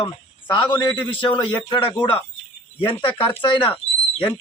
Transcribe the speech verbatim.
సాగునీటి విషయంలో ఎక్కడ కూడా ఎంత ఖర్చైనా